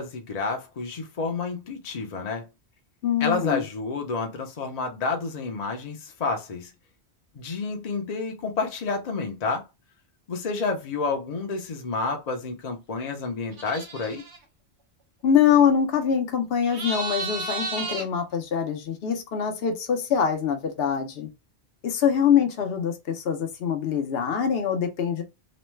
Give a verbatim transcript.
e gráficos de forma intuitiva, né? Elas Hum, ajudam a transformar dados em imagens fáceis de entender e compartilhar também, tá? Você já viu algum desses mapas em campanhas ambientais por aí? não, eu nunca vi em campanhas não, mas eu já encontrei mapas de áreas de risco nas redes sociais, na verdade. Isso realmente ajuda as pessoas a se mobilizarem ou depende